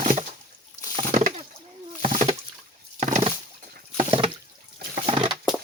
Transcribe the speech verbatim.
(no speech)